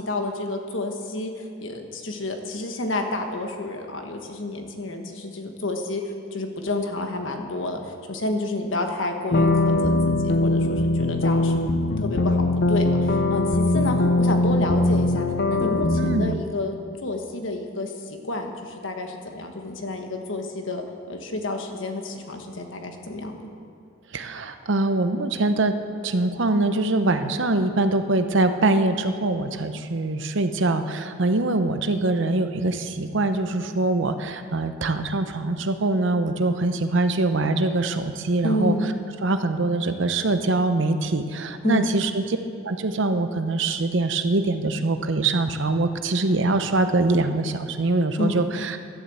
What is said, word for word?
到了这个作息，也就是其实现在大多数人啊，尤其是年轻人，其实这个作息就是不正常的还蛮多的。首先就是你不要太过于苛责自己，或者说是觉得这样是特别不好不对的。嗯，其次呢，我想多了解一下，那你目前的一个作息的一个习惯，就是大概是怎么样？就是你现在一个作息的呃睡觉时间和起床时间大概是怎么样的？呃，我目前的情况呢，就是晚上一般都会在半夜之后我才去睡觉。呃，因为我这个人有一个习惯，就是说我呃躺上床之后呢，我就很喜欢去玩这个手机，然后嗯刷很多的这个社交媒体。那其实基本上，就算我可能十点、十一点的时候可以上床，我其实也要刷个一两个小时，因为有时候就嗯